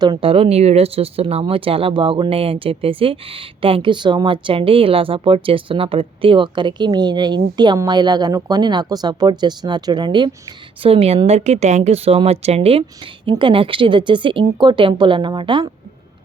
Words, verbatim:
చెప్తుంటారు, నీ వీడియోస్ చూస్తున్నాము చాలా బాగున్నాయి అని చెప్పేసి. థ్యాంక్ యూ సో మచ్ అండి. ఇలా సపోర్ట్ చేస్తున్న ప్రతి ఒక్కరికి, మీ ఇంటి అమ్మాయిలాగా అనుకొని నాకు సపోర్ట్ చేస్తున్నారు చూడండి. సో మీ అందరికీ థ్యాంక్ యూ సో మచ్ అండి. ఇంకా నెక్స్ట్ ఇది వచ్చేసి ఇంకో టెంపుల్ అన్నమాట.